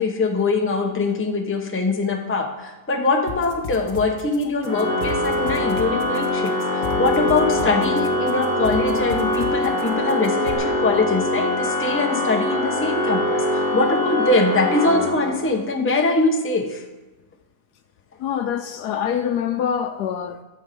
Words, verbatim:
if you're going out drinking with your friends in a pub. But what about uh, working in your workplace at night during night shifts? What about studying in your college? And people have people have residential colleges, right? They stay and study in the same campus. What about them? That is also unsafe. Then where are you safe? Oh, that's. Uh, I remember uh,